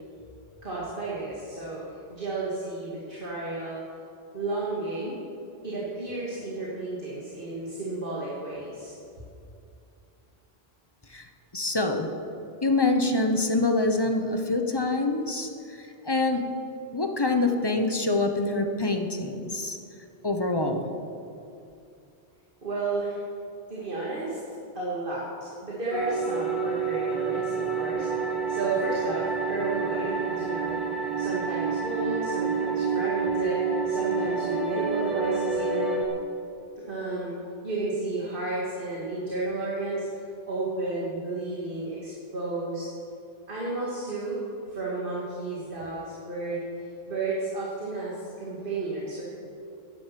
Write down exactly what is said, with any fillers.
caused by this. So, jealousy, betrayal, longing, it appears in her paintings in symbolic ways. So, you mentioned symbolism a few times, and what kind of things show up in her paintings overall? Well, to be honest, a lot. But there are some particulars, of course. So first off, urban lighting, as you know, sometimes bold, sometimes fragmented, sometimes with minimal devices even. Um, you can see hearts and internal organs open, bleeding, exposed. Animals too, from monkeys, dogs, bird, birds often as companions